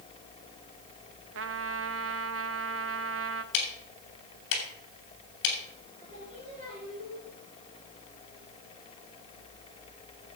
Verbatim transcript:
(no speech)